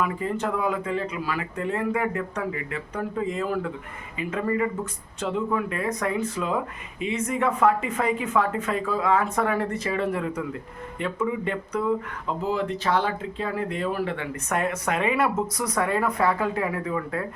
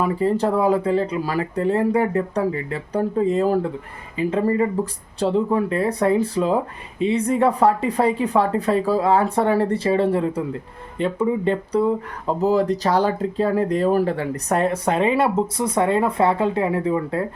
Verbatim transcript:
మనకి ఏం చదవాలో తెలియట్లేదు. మనకు తెలియదే డెప్త్ అండి. డెప్త్ అంటూ ఏముండదు. ఇంటర్మీడియట్ బుక్స్ చదువుకుంటే సైన్స్లో ఈజీగా ఫార్టీ ఫైవ్కి ఫార్టీ ఫైవ్ ఆన్సర్ అనేది చేయడం జరుగుతుంది. ఎప్పుడు డెప్త్ అబ్బో అది చాలా ట్రిక్కీ అనేది ఏముండదండి. సరైన బుక్స్, సరైన ఫ్యాకల్టీ అనేది ఉంటే